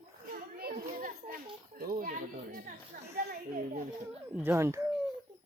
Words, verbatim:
joint